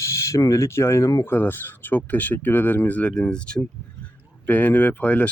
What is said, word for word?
Şimdilik yayınım bu kadar. Çok teşekkür ederim izlediğiniz için. Beğeni ve paylaş.